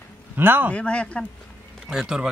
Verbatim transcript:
ना ले भाई अखन ए तोर